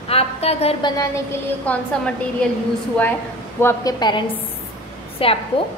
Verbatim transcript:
आपका घर बनाने के लिए कौन सा मटेरियल यूज़ हुआ है वो आपके पेरेंट्स से आपको